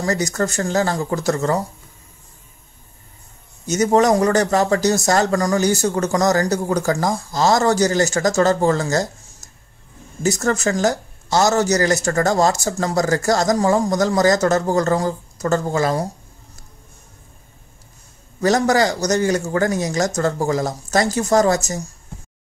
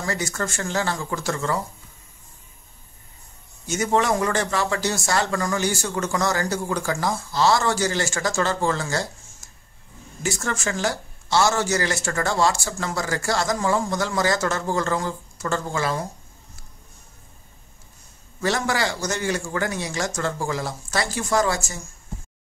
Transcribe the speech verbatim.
எல்லாமே டிஸ்கிரிப்ஷனில் நாங்கள் கொடுத்துருக்குறோம். இது போல் உங்களுடைய ப்ராப்பர்ட்டியும் சேல் பண்ணணும், லீஸுக்கு கொடுக்கணும், ரெண்டுக்கு கொடுக்கணும்னா ஆர்ஓஜி ரியல் எஸ்டேட்டை தொடர்பு கொள்ளுங்கள். டிஸ்கிரிப்ஷனில் ஆர்ஓஜி ரியல் எஸ்டேட்டோட வாட்ஸ்அப் நம்பர் இருக்குது. அதன் மூலம் முதல் முறையாக தொடர்பு கொள்கிறவங்க தொடர்பு கொள்ளவும். விளம்பர உதவிகளுக்கு கூட நீங்கள் எங்களை தொடர்பு கொள்ளலாம். தேங்க்யூ ஃபார் வாட்சிங்.